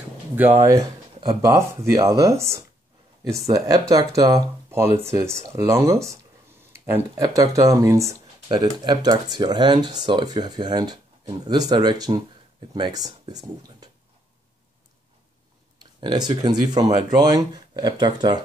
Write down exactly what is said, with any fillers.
guy above the others is the abductor pollicis longus, and abductor means that it abducts your hand, so if you have your hand in this direction, it makes this movement. And as you can see from my drawing, the abductor